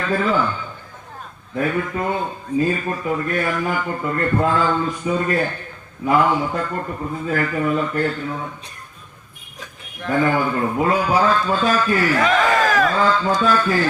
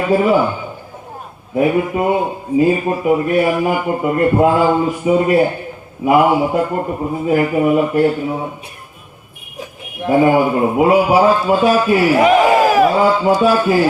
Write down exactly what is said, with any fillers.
ದಯವಿಟ್ಟು ನೀರು ಕೊಟ್ಟವ್ರಿಗೆ, ಅನ್ನ ಕೊಟ್ಟವ್ರಿಗೆ, ಪ್ರಾಣ ಉಳಿಸಿದವ್ರಿಗೆ ನಾವು ಮತ ಕೊಟ್ಟು ಕೃತಜ್ಞತೆ ಹೇಳ್ತೇವೆಲ್ಲ. ಕೈ ಎತ್ತಿ ನೋಡೋಣ. ಧನ್ಯವಾದಗಳು. ಬೋಲೋ ಭಾರತ್ ಮಾತಾ ಕಿ, ಭಾರತ್ ಮಾತಾ ಕಿ.